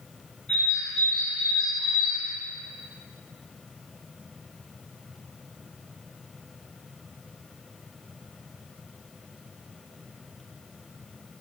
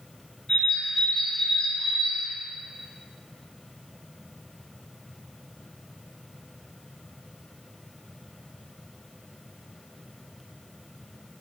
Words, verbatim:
(no speech)